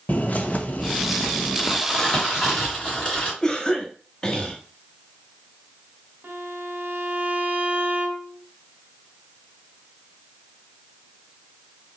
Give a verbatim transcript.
(no speech)